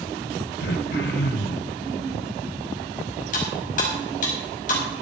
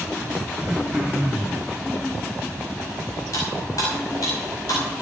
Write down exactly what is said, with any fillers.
(no speech)